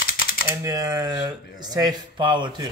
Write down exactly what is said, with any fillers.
And uh, save power too.